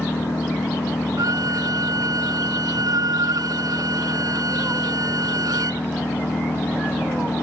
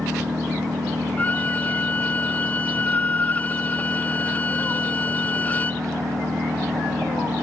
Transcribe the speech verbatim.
(no speech)